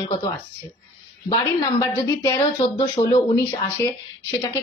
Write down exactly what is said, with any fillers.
কত আসছে। বাড়ির নাম্বার যদি তেরো চোদ্দ ষোলো উনিশ আসে সেটাকে